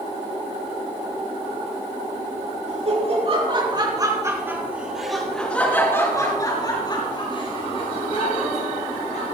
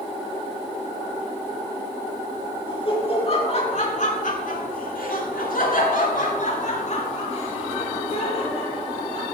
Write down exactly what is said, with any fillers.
(no speech)